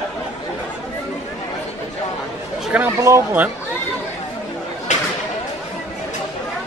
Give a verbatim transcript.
Sekarang pulau pun.